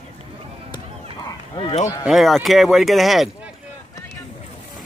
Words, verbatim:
There you go. Hey, Arcade, way to get ahead.